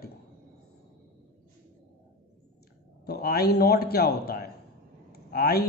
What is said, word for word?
तो आई नॉट क्या होता है, आई